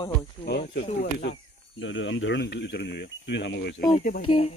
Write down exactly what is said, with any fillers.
हो, sure. The आम धरण विचारून येऊया. तुम्ही थांबा.